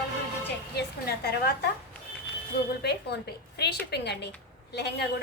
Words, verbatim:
Check చేసుకున్న తర్వాత Google pay, PhonePe, free shipping అండి. లెహంగా కూడా